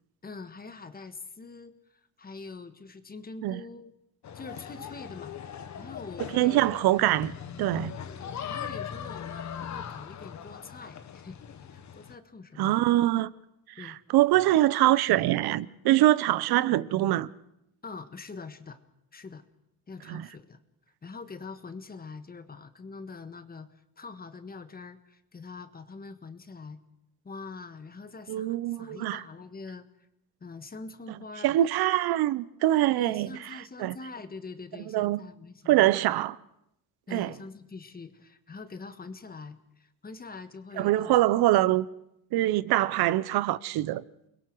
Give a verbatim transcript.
嗯，还有海带丝，还有就是金针嗯，菇，就是脆脆的嘛。然后还偏向有口感，对。对，然后有时候我们还会烤一点菠菜，菠菜烫熟了。哦，对，不过菠菜要焯水耶，就是说草酸很多嘛。嗯，是的，是的，是的，要焯水的，然后给它混起来，就是把刚刚的那个烫好的料汁儿，给它把它们混起来，哇，然后再撒撒嗯，一把那个嗯香葱花儿，香菜，对，对香菜，香对，菜，对对对对，香菜，我也喜不能欢吃。少，对，哎，香菜必须，然后给它混起来，混起来就会然后就哗更加，隆哗隆，就是一大盘超好吃的。